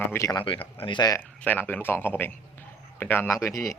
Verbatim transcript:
วิธีการล้างปืนครับอันนี้แส้แส้ล้างปืนลูกซองของผมเองเป็นการล้างปืนที่